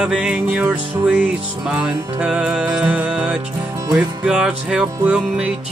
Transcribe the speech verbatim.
Loving your sweet smile and touch, with God's help we'll meet you.